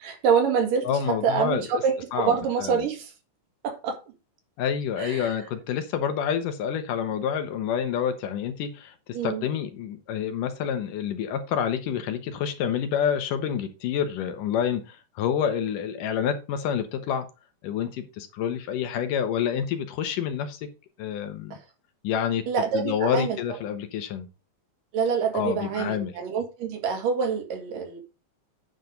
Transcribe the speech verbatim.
لو أنا ما آه، نزلتش حتى موضوع أعمل shopping القِسط بتبقى صعب برضه فعلًا. مصاريف. أيوه، أيوه، أنا كنت لسه برضه عايز أسألِك على موضوع الأونلاين دوّة، يعني أنتِ إمم. بتستخدمي م آآ مثلًا اللي بيأثّر عليكِ وبيخلّيكِ تخشي تعملي بقى shopping كتير أونلاين، هو ال الإعلانات مثلًا اللي بتطلع وأنتِ بتسكرولي في أي حاجة، والّا أنتِ بتخشي من نَفْسِك آمم، يعني ت لأ، ده بيبقى تدوّري عامل كده في طبعًا. الapplication؟ لا، لا، لأ، ده آه، بيبقى بيبقى عامل، عامل. يعني ممكن يبقى هو ال ال ال